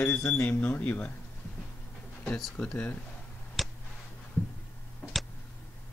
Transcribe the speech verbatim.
Where is the name node E Y? Let's go there.